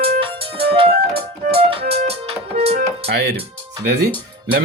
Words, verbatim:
አይሄድም። ስለዚህ